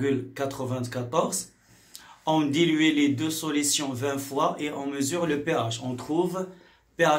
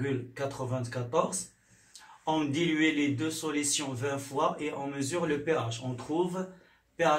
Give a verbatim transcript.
quatre-vingt-quatorze. On dilue les deux solutions vingt fois et on mesure le pH. On trouve pH